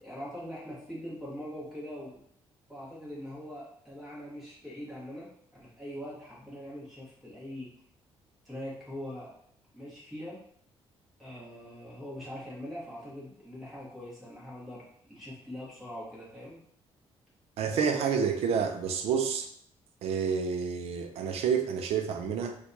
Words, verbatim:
يعني اعتقد ان احنا في فيلد البرمجه وكده و... واعتقد ان هو تبعنا مش بعيد عننا، يعني في اي وقت حبينا نعمل شيفت لاي تراك هو ماشي فيها آه هو مش عارف يعملها، فاعتقد ان دي حاجه كويسه ان احنا نقدر نشفت ليها بسرعه وكده، فاهم؟ انا فاهم حاجه زي كده، بس بص، إيه انا شايف انا شايف يا عمنا